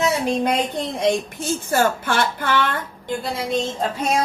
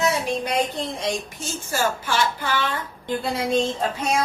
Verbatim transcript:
I'm going to be making a pizza pot pie. You're going to need a pan